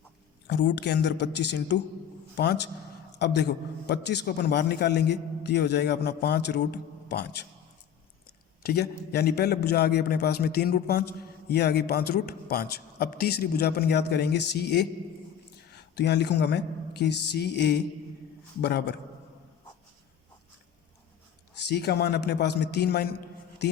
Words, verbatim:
Root के अंदर पच्चीस इंटू पाँच। अब देखो पच्चीस को अपन बाहर निकाल लेंगे तो ये हो जाएगा अपना पाँच रूट पाँच, ठीक है। यानी पहले भुजा आ गई अपने पास में तीन रूट पाँच, ये आ गई पाँच रूट पाँच। अब तीसरी भुजा अपन याद करेंगे सी ए, तो यहाँ लिखूंगा मैं कि सी ए बराबर सी का मान अपने पास में तीन माइन